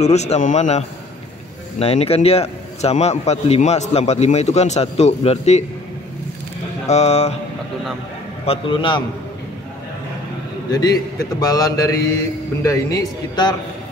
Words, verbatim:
lurus sama mana. Nah ini kan dia sama empat puluh lima, setelah empat puluh lima itu kan satu, berarti uh, empat puluh enam. empat puluh enam. Jadi ketebalan dari benda ini sekitar